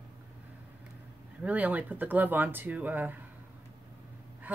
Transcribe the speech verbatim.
I really only put the glove on to uh,